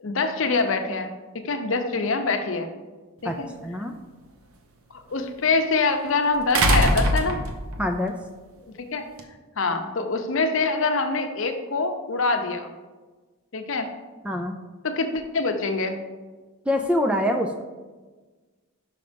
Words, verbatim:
दस चिड़िया बैठे हैं, ठीक है, दस चिड़िया बैठी है, ठीक है। अच्छा। उस पे से अगर हम दस है, दस है ना? हाँ दस, ठीक है। हाँ, तो उसमें से अगर हमने एक को उड़ा दिया, ठीक है, हाँ, तो कितने बचेंगे? कैसे उड़ाया उसको?